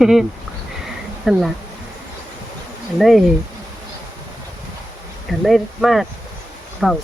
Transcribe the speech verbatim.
นั่นล่ะก็เลยก็เลยมาเฝ้า